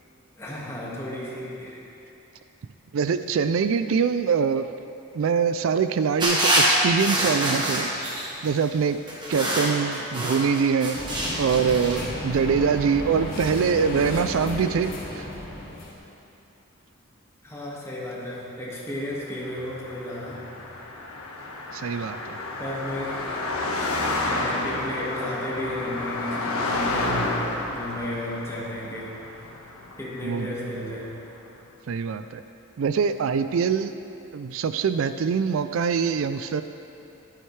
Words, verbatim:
हाँ, थोड़ी सी। वैसे चेन्नई की टीम में सारे खिलाड़ी ऐसे एक्सपीरियंस वाले हैं थोड़े, जैसे अपने कैप्टन धोनी जी हैं और अ, जडेजा जी, और पहले रैना साहब भी थे। हाँ सही बात है, एक्सपीरियंस की हुई वो थोड़ी ज़्यादा। सही बात है। पर टीम के वो आगे भी मुंबई और चेन्नई के कितने वो प्लेयर्स खेलते हैं। सही बात है। वैसे आईपीएल सबसे बेहतरीन मौका है ये यंगस्टर